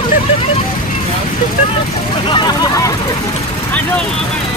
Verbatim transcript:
Ano?